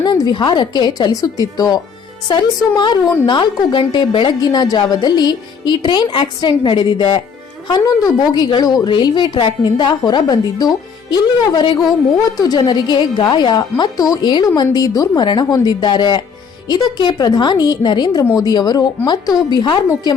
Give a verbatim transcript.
ಆನಂದ್ ವಿಹಾರಕ್ಕೆ ಚಲಿಸುತ್ತಿತ್ತು. ಸರಿಸುಮಾರು ನಾಲ್ಕು ಗಂಟೆ ಬೆಳಗ್ಗಿನ ಜಾವದಲ್ಲಿ ಈ ಟ್ರೈನ್ ಆಕ್ಸಿಡೆಂಟ್ ನಡೆದಿದೆ. ಹನ್ನೊಂದು ಬೋಗಿಗಳು ರೈಲ್ವೆ ಟ್ರ್ಯಾಕ್ ನಿಂದ ಹೊರ ಬಂದಿದ್ದು, ಇಲ್ಲಿಯವರೆಗೂ ಮೂವತ್ತು ಜನರಿಗೆ ಗಾಯ ಮತ್ತು ಏಳು ಮಂದಿ ದುರ್ಮರಣ ಹೊಂದಿದ್ದಾರೆ. ಇದಕ್ಕೆ ಪ್ರಧಾನಿ ನರೇಂದ್ರ ಮೋದಿ ಅವರು ಮತ್ತು ಬಿಹಾರ್ ಮುಖ್ಯಮಂತ್ರಿ